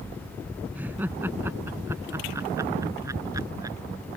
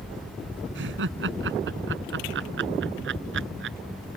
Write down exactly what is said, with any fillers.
(no speech)